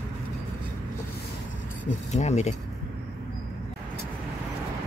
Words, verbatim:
งามไปเลย